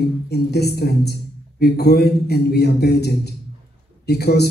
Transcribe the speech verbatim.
In this tent, we're growing and we are burdened because